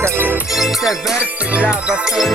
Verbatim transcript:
Te wersy dla was to